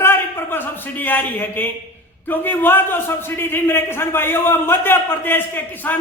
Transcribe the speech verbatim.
पर वो सब्सिडी आ रही है कि क्योंकि वह जो सब्सिडी थी मेरे किसान भाइयों, वह मध्य प्रदेश के किसान